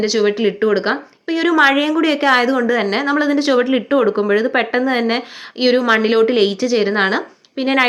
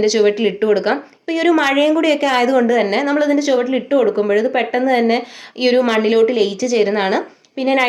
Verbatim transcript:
ഇതിൻ്റെ ചുവട്ടിൽ ഇട്ട് കൊടുക്കാം. ഇപ്പോൾ ഈ ഒരു മഴയും കൂടിയൊക്കെ ആയതുകൊണ്ട് തന്നെ നമ്മളിതിൻ്റെ ചുവട്ടിൽ ഇട്ട് കൊടുക്കുമ്പോൾ ഇത് പെട്ടെന്ന് തന്നെ ഈ ഒരു മണ്ണിലോട്ട് ലയിച്ച് ചേരുന്നതാണ്. പിന്നെ